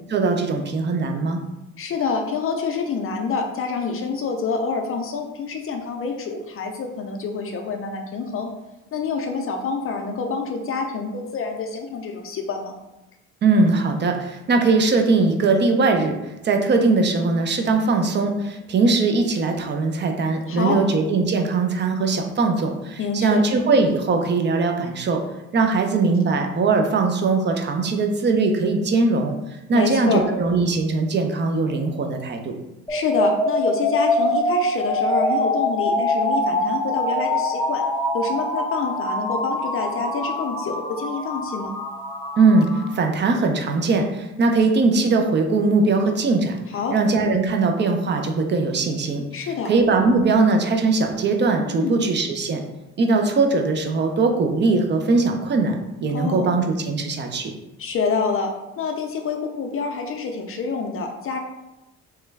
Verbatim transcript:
做到这种平衡难吗？是的，平衡确实挺难的。家长以身作则，偶尔放松，平时健康为主，孩子可能就会学会慢慢平衡。那你有什么小方法儿能够帮助家庭更自然地形成这种习惯吗？嗯，好的，那可以设定一个例外日，在特定的时候呢，适当放松。平时一起来讨论菜单，轮流决好，定健康餐和小放纵。像聚明白。会以后可以聊聊感受，让孩子明白偶尔放松和长期的自律可以兼容，那这样就更没错儿，容易形成健康又灵活的态度。是的。那有些家庭一开始的时候很有动力，但是容易反弹回到原来的习惯。有什么办法能够帮助大家坚持更久，不轻易放弃吗？嗯，反弹很常见，那可以定期的回顾目标和进展，让好，家人看到变化就会更有信心。是的，可以把目标呢拆成小阶段，逐步去嗯，实现。遇到挫折的时候，多鼓励和分享困难，也能够帮助哦。坚持下去。学到了。那定期回顾目标儿还真是挺实用的。家